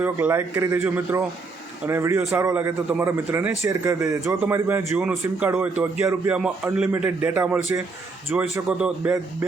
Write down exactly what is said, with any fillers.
એક લાઇક કરી દેજો મિત્રો, અને વિડીયો સારો લાગે તો તમારા મિત્રને શેર કરી દેજો. જો તમારી પાસે જીઓનું સિમ કાર્ડ હોય તો અગિયાર રૂપિયામાં અનલિમિટેડ ડેટા મળશે. જોઈ શકો તો બે બે